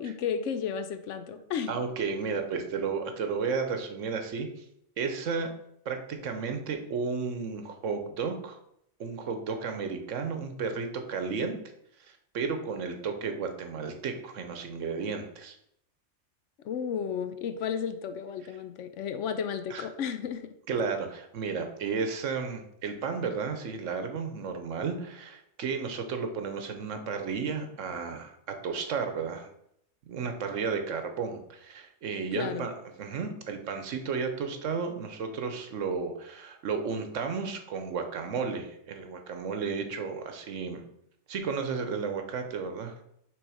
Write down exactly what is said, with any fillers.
¿Y qué, qué lleva ese plato? Ah, ok, mira, pues te lo, te lo voy a resumir así. Es ah, prácticamente un hot dog, un hot dog americano, un perrito caliente, pero con el toque guatemalteco en los ingredientes. Uh, ¿y cuál es el toque guatemalteco? Eh, guatemalteco. Claro, mira, es em, el pan, ¿verdad? Sí, largo, normal, que nosotros lo ponemos en una parrilla a, a tostar, ¿verdad? Una parrilla de carbón. Eh, ya el Claro. pan, ujú, el pancito ya tostado, nosotros lo, lo untamos con guacamole, el guacamole hecho así. Sí, conoces el aguacate, ¿verdad?